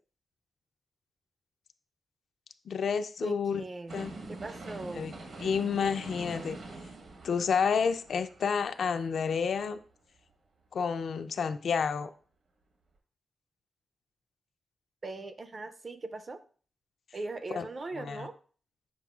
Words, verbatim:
¿De qué? Resulta, ¿Qué pasó? eh, imagínate, tú sabes, esta Andrea con Santiago. Ve, ajá, sí, ¿qué pasó? Ellos, ellos Pues son novios, nada, ¿no?